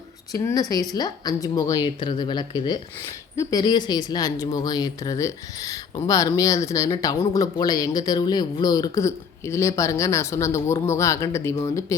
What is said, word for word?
சின்ன சைஸில் அஞ்சு முகம் ஏற்றுறது விளக்கு. இது இது பெரிய சைஸில் அஞ்சு முகம் ஏற்றுறது ரொம்ப அருமையாக இருந்துச்சு. நான் என்ன டவுனுக்குள்ளே போகல, எங்கள் தெருவில் இவ்வளோ இருக்குது. இதிலே பாருங்கள், நான் சொன்ன அந்த ஒரு முகம் அகண்ட தீபம் வந்து